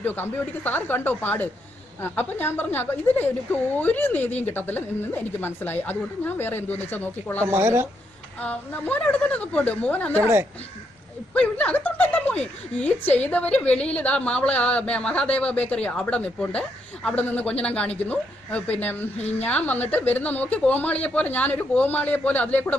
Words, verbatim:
കമ്പിയോടിക്ക് sir കണ്ടോ പാട്. അപ്പം ഞാൻ പറഞ്ഞു ഇതിൽ എനിക്ക് ഒരു നീതിയും കിട്ടത്തില്ല എന്ന് എനിക്ക് മനസ്സിലായി. അതുകൊണ്ട് ഞാൻ വേറെ എന്തോന്ന് വെച്ചാൽ നോക്കിക്കൊള്ളാം. മോൻ അവിടെ തന്നെ നിൽപ്പുണ്ട്. മോൻ അന്ന് ഇപ്പൊ ഇവിടെ അകത്തുണ്ടല്ലോ മോയി. ഈ ചെയ്തവര് വെളിയിൽ ഇതാ മാവള മഹാദേവ ബേക്കറി അവിടെ നിൽപ്പുണ്ട്. അവിടെ നിന്ന് കൊഞ്ഞനം കാണിക്കുന്നു. പിന്നെ ഞാൻ വന്നിട്ട് വരുന്ന നോക്കി കോമാളിയെ പോലെ, ഞാനൊരു കോമാളിയെ പോലെ അതിലേക്കൂടെ